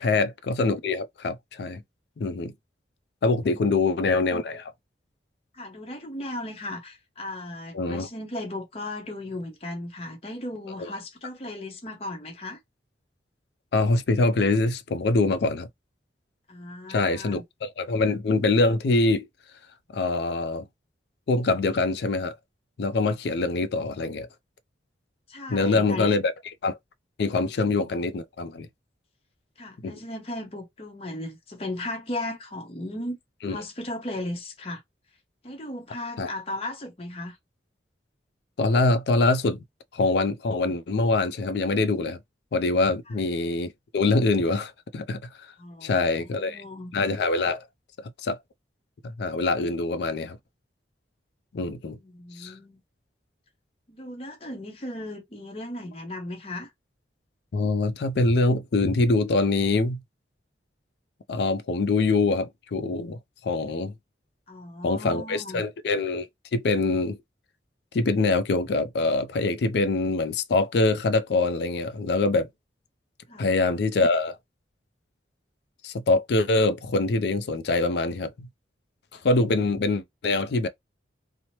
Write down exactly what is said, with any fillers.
แพทย์ก็สนุกดีครับครับใช่อือฮึแล้วปกติคุณดูแนวแนวไหนครับค่ะดูได้ทุกแนวเลยค่ะอ่า อือฮึ Resident Playbook ก็ดูอยู่เหมือนกันค่ะได้ดู อือฮึ Hospital Playlist มาก่อนไหมคะอ่า Hospital Playlist ผมก็ดูมาก่อนครับอใช่สานุกเออเพราะมันมันเป็นเรื่องที่เอ่อผู้กำกับเดียวกันใช่ไหมครับแล้วก็มาเขียนเรื่องนี้ต่ออะไรเงี้ยใช่เนื้อเรื่องมันก็เลยค่ะแบบมีความมีความเชื่อมโยงกันนิดหนึ่งประมาณนี้ค่ะ อืม Resident Playbook ดูเหมือนจะเป็นภาคแยกของ อืม Hospital Playlist ค่ะได้ดูภาคอ่าใช่ตอนล่าสุดไหมคะตอนล่าตอนล่าสุดของวันของวันเมื่อวานใช่ครับยังไม่ได้ดูเลยครับพอดีว่ามีดูเรื่องอื่นอยู่ อ๋ ใช่อก็เลยน่าจะหาเวลาสักสักหาเวลาอื่นดูประมาณนี้ครับอืมอืมอืมดูเรื่องอื่นนี่คือมีเรื่องไหนแนะนำไหมคะอ๋อถ้าเป็นเรื่องอื่นที่ดูตอนนี้เอ่อผมดูยูครับยูของอ๋ของฝั่งอเวสเทิร์นที่เป็นที่เป็นที่เป็นแนวเกี่ยวกับเอ่อพระเอกที่เป็นเหมือนสตอกเกอร์ฆาตกรอะไรเงี้ยแล้วก็แบบพยายาค่ะมที่จะสตอกเกอร์คนที่ตัวเองสนใจประมาณนี้ครับก็ดูเป็นเป็นแนวที่แบบ